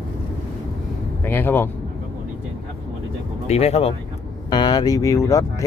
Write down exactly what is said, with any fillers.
เป็นไงครับผมดีไหมครับผมรีวิวรถ